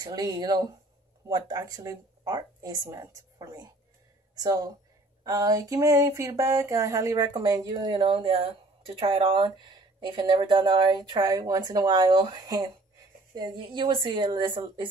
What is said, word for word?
actually, you know, what actually art is meant for me. So uh, give me any feedback. I highly recommend you, you know, the, to try it on. If you've never done art, try it once in a while, and you, you will see it. It's, a, it's